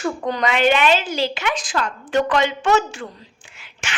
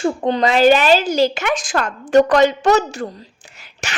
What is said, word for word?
সুকুমার রায়ের লেখা শব্দকল্প দ্রুম।